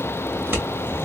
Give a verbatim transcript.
(no speech)